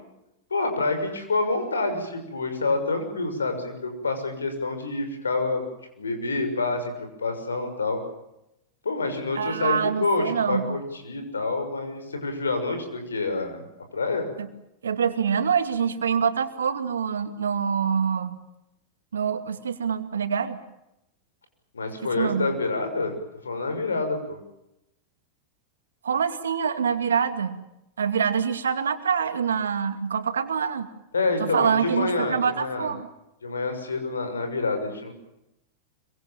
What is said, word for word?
Pô, a praia que a gente ficou à vontade, tipo, a gente tava tranquilo, sabe? Sem preocupação em questão de ficar, tipo, beber, pá, sem preocupação e tal. Pô, mas de noite eu saí Ah, de não boa, sei tipo, pra não. curtir e tal, mas você preferiu a noite do que a, a praia? Eu preferi a noite. A gente foi em Botafogo no, no, no, eu esqueci o nome, Olegário? Mas foi Esqueci o antes da nome. virada? Foi na virada, pô. Como assim a- na virada? A virada a gente estava na praia, na Copacabana. É, Tô então, falando de que a gente foi pra manhã, de Botafogo. manhã. De manhã cedo na, na virada, a gente